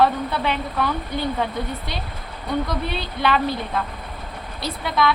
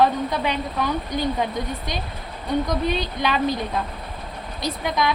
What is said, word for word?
और उनका bank account link कर दो, जिससे उनको भी लाभ मिलेगा। इस प्रकार